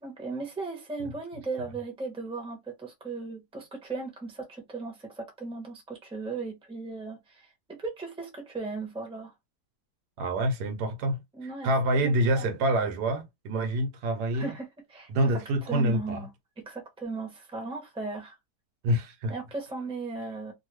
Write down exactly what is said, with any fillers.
Ok, mais c'est c'est une bonne idée, la vérité, de voir un peu tout ce que, tout ce que tu aimes, comme ça tu te lances exactement dans ce que tu veux, et puis, euh, et puis tu fais ce que tu aimes, voilà. Ah ouais, c'est important. Ouais, c'est Travailler déjà, c'est important. pas la joie. Imagine travailler dans des trucs qu'on n'aime pas. Exactement, exactement, c'est ça l'enfer. Et en plus, on est, euh,